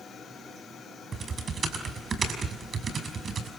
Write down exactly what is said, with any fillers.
(no speech)